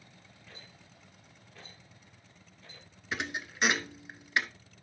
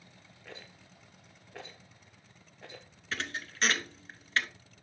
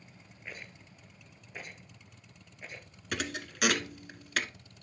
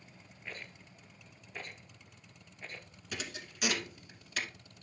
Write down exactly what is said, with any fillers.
(no speech)